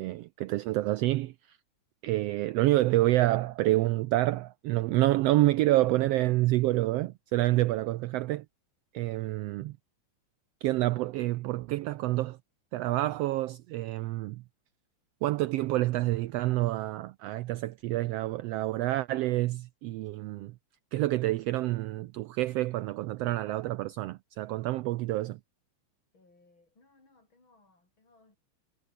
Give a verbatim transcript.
eh, que te sientas así. Eh, lo único que te voy a preguntar, no, no, no me quiero poner en psicólogo, ¿eh? Solamente para aconsejarte. Em, ¿qué onda? ¿Por, eh, por qué estás con dos trabajos? Em, ¿cuánto tiempo le estás dedicando a, a estas actividades labo- laborales? ¿Y mm, qué es lo que te dijeron tus jefes cuando contrataron a la otra persona? O sea, contame un poquito de eso. Eh, no, no, tengo, tengo